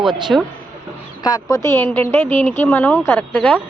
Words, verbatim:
వచ్చు. కాకపోతే ఏంటంటే దీనికి మనం కరెక్ట్గా